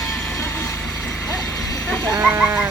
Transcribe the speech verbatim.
Uh,